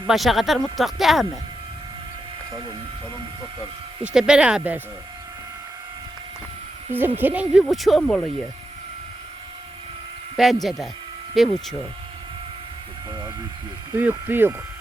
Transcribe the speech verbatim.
Başa kadar mutfak değil mi? Salon, salon mutfak karışık. İşte beraber. Evet. Bizimkinin bir buçuğum oluyor. Bence de bir buçuğu. Bayağı büyük bir yer. Büyük büyük.